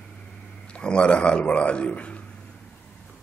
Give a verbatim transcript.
हमारा हाल बड़ा अजीब है।